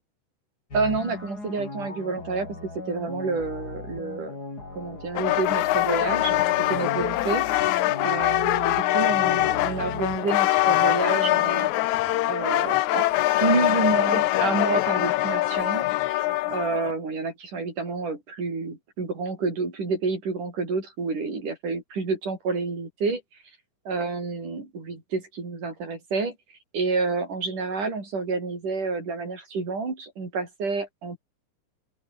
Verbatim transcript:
Heu, non, on a commencé directement avec du volontariat parce que c'était vraiment le le comment dire? L'idée de notre voyage, c'était notre volonté. Hem, du coup, on on a organisé notre voyage en, heu, plus ou moins à mois par destination. Heu, bon, il y en a qui sont évidemment, heu, plus plus grands que d'au plus des pays plus grands que d'autres où il il a fallu plus de temps pour les visiter, hem, ou visiter ce qui nous intéressait et heu, en général, on s'organisait, heu, de la manière suivante: on passait en